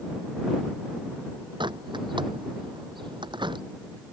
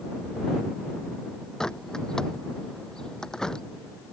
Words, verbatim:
(no speech)